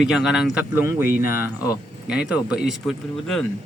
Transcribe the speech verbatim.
Bigyan ka ng tatlong way na, oh, ganito, ba, isport po doon.